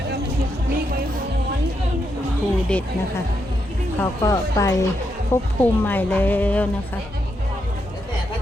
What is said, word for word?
ภูเด็ดนะคะเขาก็ไปพบภูมิใหม่แล้วนะคะ